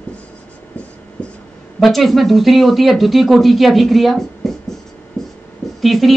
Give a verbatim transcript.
बच्चों इसमें दूसरी होती है द्वितीय कोटि की अभिक्रिया, तीसरी